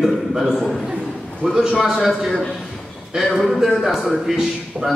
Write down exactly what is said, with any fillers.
بله خب حضور شما شاید که حدود ده سال پیش